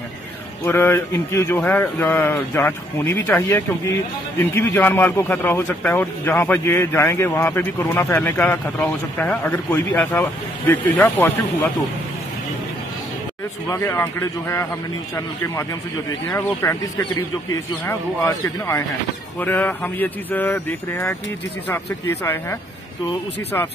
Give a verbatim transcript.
और इनकी जो है जांच होनी भी चाहिए, क्योंकि इनकी भी जान माल को खतरा हो सकता है और जहां पर ये जाएंगे वहां पे भी कोरोना फैलने का खतरा हो सकता है अगर कोई भी ऐसा व्यक्ति या पॉजिटिव हुआ तो। सुबह के आंकड़े जो है हमने न्यूज चैनल के माध्यम से जो देखे हैं वो पैंतीस के करीब जो केस जो हैं वो आज के दिन आए हैं और हम ये चीज देख रहे हैं कि जिस हिसाब से केस आए हैं तो उस हिसाब